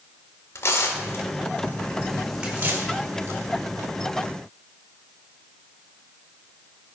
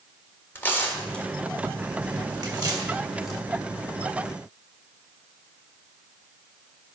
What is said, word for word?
(no speech)